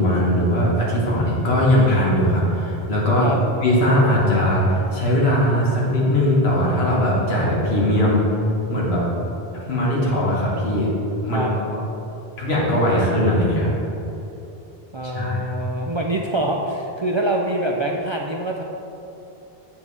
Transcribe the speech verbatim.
วันหรือว่าอาทิตย์สององอาทิตย์ก็ยังทันอยู่ครับแล้วก็ครับวีซ่าอาจจะใช้เวลาสักนิดหนึ่งแต่ว่าถ้าเราแบบจ่ายแบบพรีเมียมเหมือนแบบ Money Talk อะครับพี่มันครับทุกอย่างก็ไวขึ้นอะไรอย่างเงี้ยครับเอ่ใช่อมันนี่ทอคือถ้าเรามีแบบแบงค์พันนี่มันก็จะ